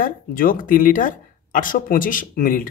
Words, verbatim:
যোগ তিন লিটার আটশো পঁচিশ মিলিলিটার।